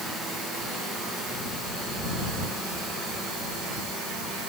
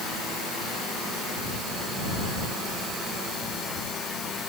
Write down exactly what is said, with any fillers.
(no speech)